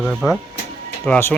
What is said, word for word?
ব্যাপার। তো আসুন